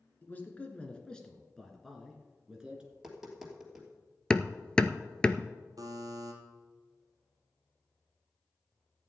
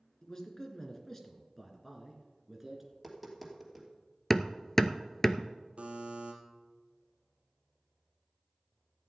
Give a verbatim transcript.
It was the good men of Bristol, by the by, with it.